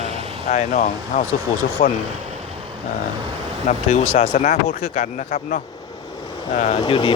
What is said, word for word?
อ้ายน้องเฮาสุขสุขคนนับถือศาสนาพุทธคือกันนะครับเนาะอยู่ดี